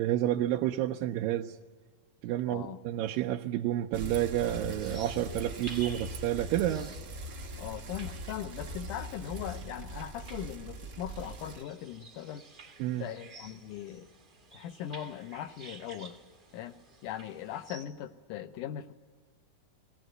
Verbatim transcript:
جهاز بقى، تجيب لها كل شويه مثلا جهاز، تجمع اه مثلا عشرين ألف تجيب بيهم تلاجة، عشرة آلاف تجيب بيهم غسالة كده يعني. اه فاهم فاهمك، بس انت عارف ان هو يعني انا حاسس ان الاستثمار في العقار دلوقتي للمستقبل امم بقى يعني تحس ان هو ما عادش زي الاول، فاهم؟ يعني الاحسن ان انت ت- تجمد